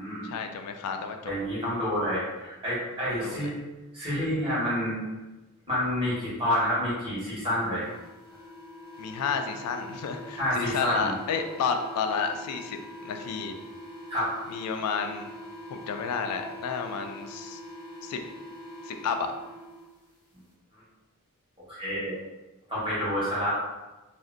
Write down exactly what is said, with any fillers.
อืมใช่จบไม่ค้างแต่ว่าจบอย่างนี้ต้องดูเลยไอไอซีต้องดูเลยซีรีส์เนี่ยมันมันมีกี่ตอนนะครับมีกี่ซีซั่นเลยมีห้าซีซั่นห้าซีซีซั่นซั่นละเอ้ยตอนตอนละสี่สิบนาทีครับมีประมาณผมจำไม่ได้แหละน่าประมาณสิบสิบอัพอ่ะโอเคต้องไปดูซะละ